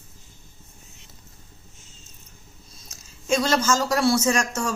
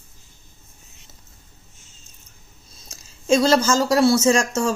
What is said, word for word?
এগুলো ভালো করে মুছে রাখতে হবে।